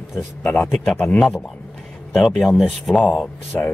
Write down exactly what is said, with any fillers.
But I picked up another one. They'll be on this vlog, so